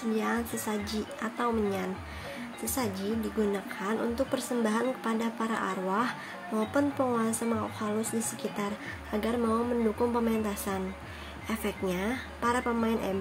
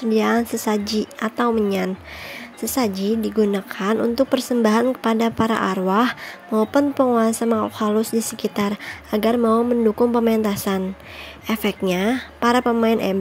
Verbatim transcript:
Persediaan sesaji atau menyan. Sesaji digunakan untuk persembahan kepada para arwah maupun penguasa makhluk halus di sekitar agar mau mendukung pementasan. Efeknya, para pemain